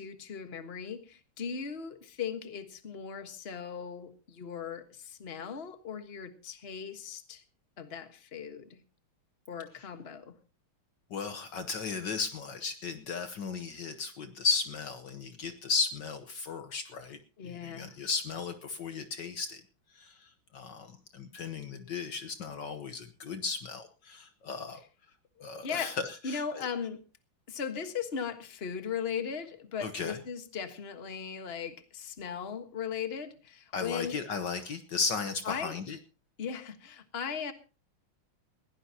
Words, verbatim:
due to a memory, do you think it's more so your smell or your taste of that food, or a combo? Well, I'll tell you this much. It definitely hits with the smell, and you get the smell first, right? You, you, Yeah. got, you smell it before you taste it. Um, and pinning the dish, it's not always a good smell. Uh, Yeah, uh, you know, um, so this is not food related, but this okay, is definitely like smell related. I like When it. I like it. The science I, behind it. yeah, I